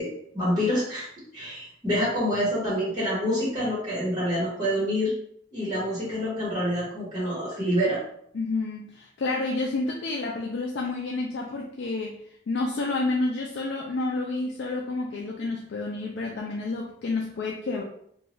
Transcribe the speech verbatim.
vampiros, deja como eso también, que la música es lo que en realidad nos puede unir y la música es lo que en realidad como que nos libera. Ujú. Claro, y yo siento que la película está muy bien hecha porque no solo, al menos yo solo no lo vi solo como que es lo que nos puede unir, pero también es lo que nos puede que